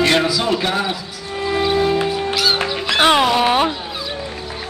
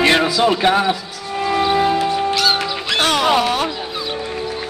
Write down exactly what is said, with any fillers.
Aerosolcast. Aww.